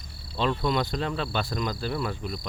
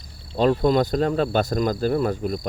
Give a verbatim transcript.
অল্প মাছ হলে আমরা বাসের মাধ্যমে মাছগুলো